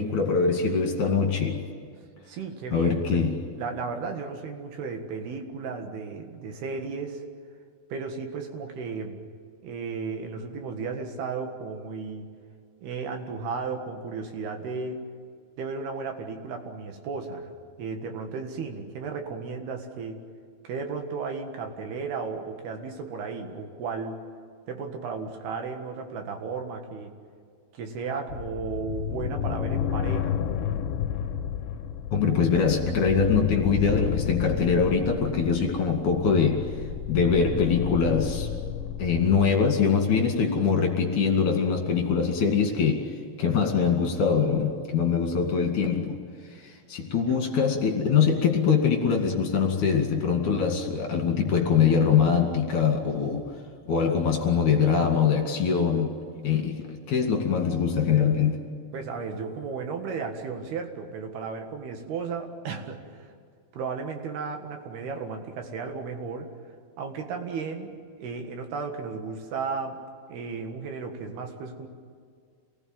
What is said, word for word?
para ver si lo esta noche. Sí, que a ver qué. La, la verdad, yo no soy mucho de películas, de, de series, pero sí, pues como que eh, en los últimos días he estado como muy eh, antojado, con curiosidad de, de ver una buena película con mi esposa, eh, de pronto en cine. ¿Qué me recomiendas? ¿Qué, qué de pronto hay en cartelera o, o que has visto por ahí? ¿O cuál de pronto para buscar en otra plataforma que, que sea como buena para ver en pareja? Hombre, pues verás, en realidad no tengo idea de lo que está en cartelera ahorita porque yo soy como un poco de, de ver películas eh, nuevas. Yo más bien estoy como repitiendo las mismas películas y series que, que más me han gustado, ¿no? Que más me han gustado todo el tiempo. Si tú buscas, eh, no sé, ¿qué tipo de películas les gustan a ustedes? De pronto las, algún tipo de comedia romántica o, o algo más como de drama o de acción. Eh, ¿qué es lo que más les gusta generalmente? Pues a ver, yo como buen hombre de acción, ¿cierto? Pero para ver con mi esposa, probablemente una, una comedia romántica sea algo mejor, aunque también eh, he notado que nos gusta eh, un género que es más pues